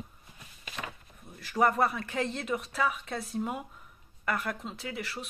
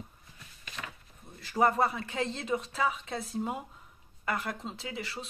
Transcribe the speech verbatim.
je dois avoir un cahier de retard quasiment à raconter des choses